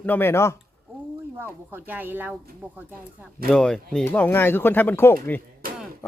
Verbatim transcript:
เนาะแม่เนาะโอ้ยว้าวบ่เข้าใจเราบ่เข้าใจครับโดยนี่บ่ง่ายคือคนไทยบ้านโคกนี่